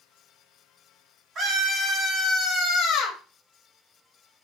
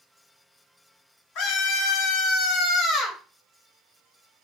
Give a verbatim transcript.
(no speech)